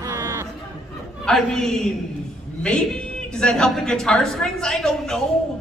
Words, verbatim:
I mean, maybe? Does that help the guitar strings? I don't know.